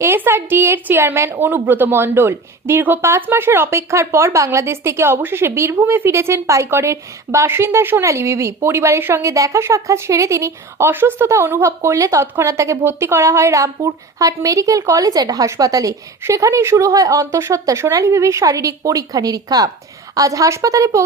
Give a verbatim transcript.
SRD এর chairman Anubrata Mondal. দীর্ঘ পাঁচ মাসের অপেক্ষার পর বাংলাদেশ থেকে অবশেষে বীরভূমে ফিরেছেন পাইকরের বাসিন্দা সোনালী বিবি। পরিবারের সঙ্গে দেখা সাক্ষাৎ সেরে তিনি অসুস্থতা অনুভব করলে তৎক্ষণাৎ তাকে ভর্তি করা হয় রামপুরহাট মেডিকেল কলেজ অ্যান্ড হাসপাতালে। সেখানেই শুরু হয় অন্তঃসত্ত্বা সোনালী বিবির শারীরিক পরীক্ষা নিরীক্ষা। আজ হাসপাতালে